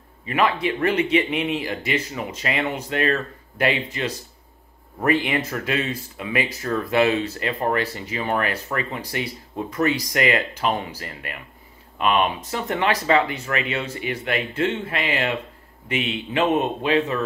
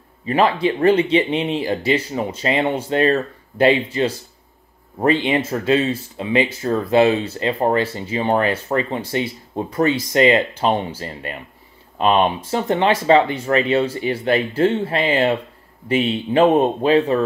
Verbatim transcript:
you're not get really getting any additional channels there. They've just reintroduced a mixture of those F R S and G M R S frequencies with preset tones in them. Um, something nice about these radios is they do have the NOAA weather